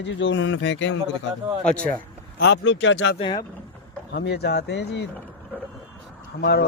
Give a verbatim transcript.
जी जो उन्होंने फेंके हैं उनको दिखा दो। अच्छा, आप लोग क्या चाहते हैं अब? हम ये चाहते हैं जी हमारा